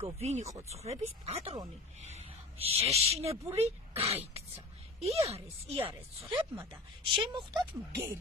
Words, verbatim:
მოიგო ვინ იყო ცხვრების პატრონი. შეშინებული გაიქცა. იარეს, იარეს ცხვრებმა და შემოხვდათ მგელი.